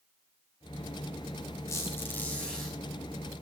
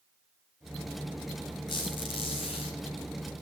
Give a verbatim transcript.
(no speech)